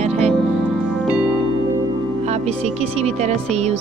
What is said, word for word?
है। आप इसे किसी भी तरह से यूज़